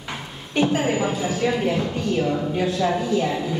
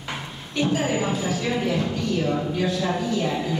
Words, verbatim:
Esta demostración de hastío de osadía y